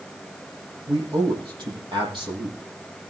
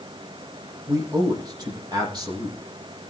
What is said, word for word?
We owe it to the Absolute.